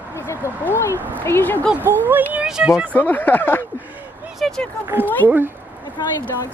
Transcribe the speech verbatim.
He's a good boy. Are you a good boy? You're such Baksana. a good boy. You're such a good boy. boy. I probably have dogs.